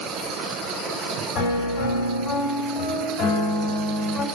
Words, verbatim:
(no speech)